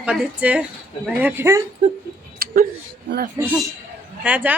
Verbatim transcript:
পা দিচ্ছে ভাইয়াকে। হ্যাঁ যা।